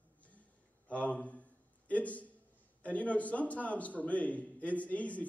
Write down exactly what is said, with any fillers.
Um, it's, and you know, sometimes for me, it's easy